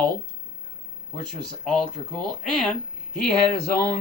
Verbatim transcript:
which was ultra cool, and he had his own